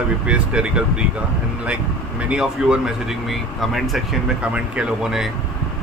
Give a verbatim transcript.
VPS टेरिकल pre का, and like many of you are messaging me, comment section में comment किया लोगों ने